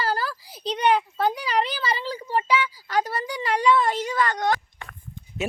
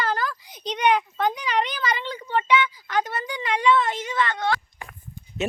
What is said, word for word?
இதை வந்து நிறைய மரங்களுக்கு போட்டால் அது வந்து நல்லா இதுவாகும்.